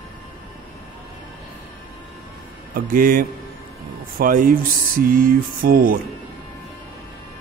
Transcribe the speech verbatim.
अगे five C four